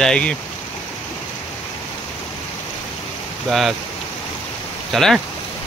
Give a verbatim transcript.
जाएगी। बस चलें।